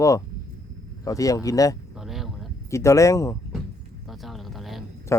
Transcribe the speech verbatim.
บ่ข้าวเที่ยงกินได้ตอนแรกหมดแล้วกินตอนแรกบ่ตอนเช้าแล้วก็ตอนแรกเช้า